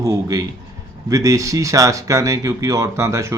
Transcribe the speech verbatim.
ਹੋ ਗਈ। ਵਿਦੇਸ਼ੀ ਸ਼ਾਸਕਾਂ ਨੇ ਕਿਉਂਕਿ ਔਰਤਾਂ ਦਾ